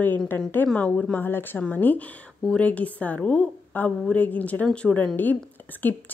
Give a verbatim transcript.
ఏంటంటే మా ఊరు మహాలక్ష్మమ్మని ఊరేగిస్తారు. ఆ ఊరేగించడం చూడండి, స్కిప్